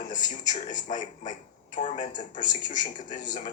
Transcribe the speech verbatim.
in the future if my, my torment and persecution continues